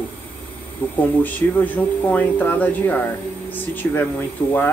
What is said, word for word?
do combustível junto com a entrada de ar. Se tiver muito ar,